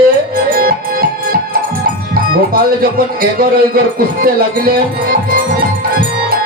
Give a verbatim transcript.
গোপাল যখন এগর এগর কুস্তে লাগলেন